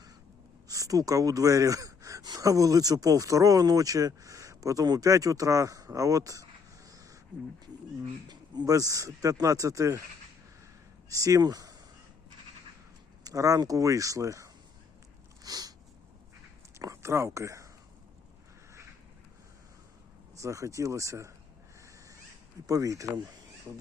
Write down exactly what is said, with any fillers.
стукав у двері на вулицю пол второго ночі, потім у п'ять утра, а от без п'ятнадцяти сім ранку вийшли травки. Захотілося і повітрям